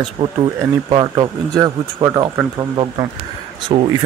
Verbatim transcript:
Export to any part of India which were open from lockdown. So if